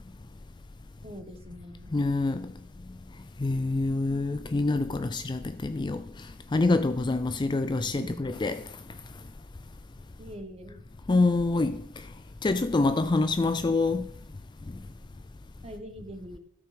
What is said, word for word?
そうですね。ねえ、へえ、気になるから調べてみよう。ありがとうございます。いろいろ教えてくれて。いえいえ。はーい。じゃあちょっとまた話しましょう。はい、ぜひぜひ。